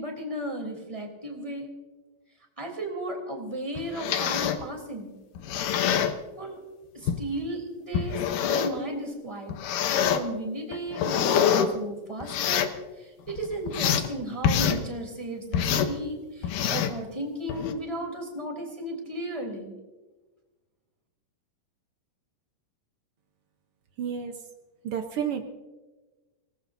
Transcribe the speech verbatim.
but in a reflective way. I feel more aware of time passing. On still days, my mind is quiet. On windy days, my thoughts move faster. It is interesting how nature saves the speed of our thinking without us noticing it clearly. Yes, definitely.